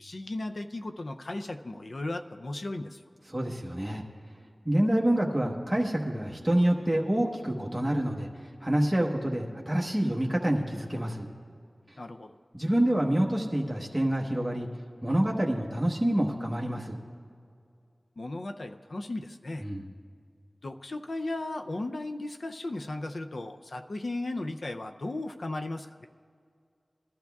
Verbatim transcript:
不思議な出来事の解釈もいろいろあって面白いんですよ。そうですよね。現代文学は解釈が人によって大きく異なるので、話し合うことで新しい読み方に気づけます。なるほど。自分では見落としていた視点が広がり、物語の楽しみも深まります。物語の楽しみですね。うん、読書会やオンラインディスカッションに参加すると作品への理解はどう深まりますかね。